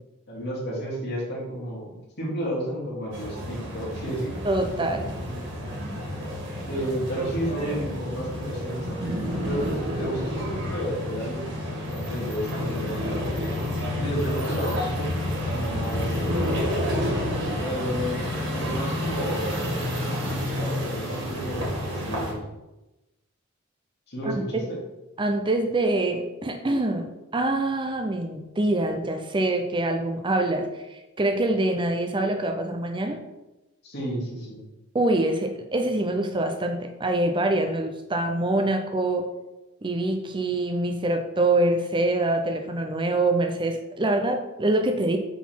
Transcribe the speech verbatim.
Algunas ocasiones que ya están como siempre la usan como anti-speed, por así decirlo. Total. Eh, pero sí estaría bien como más ocasiones así. Yo creo que sí, siempre te dan interesante como desde los ojos. Muy bien. Eh, además, ¿sí lo Antes, escuchaste? antes de... Ah, mentira, ya sé de qué álbum hablas. Creo que el de Nadie sabe lo que va a pasar mañana. Sí, sí, sí. Uy, ese, ese sí me gustó bastante. Ahí hay varias, me gusta Mónaco, Ibiki, Mister October, Seda, Teléfono Nuevo, Mercedes. La verdad, es lo que te di.